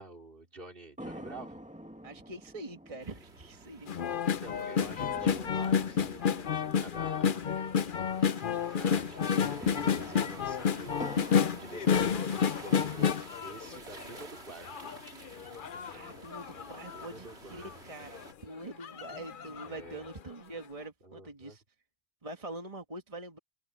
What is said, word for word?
Ah, o Johnny, Johnny Bravo? Acho que é isso aí, cara. Acho que é isso aí. Não, eu acho que tinha vários. Vai ter uma nostalgia agora por conta disso. Tu vai falando uma coisa, tu vai lembrando